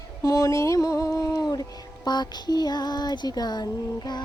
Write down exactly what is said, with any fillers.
মনে মোর পাখি আজ গান গায়।